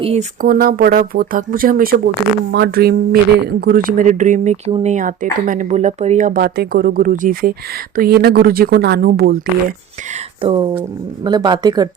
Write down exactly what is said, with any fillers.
इसको ना बड़ा वो था, मुझे हमेशा बोलती थी मम्मा ड्रीम मेरे गुरुजी मेरे ड्रीम में क्यों नहीं आते। तो मैंने बोला परी आप बातें करो गुरुजी से। तो ये ना गुरुजी को नानू बोलती है, तो मतलब बातें करती